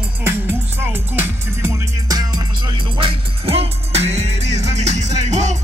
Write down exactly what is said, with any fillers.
Who's so cool? If you wanna get down, I'ma show you the way. Woo! There it is. Let me keep saying woo!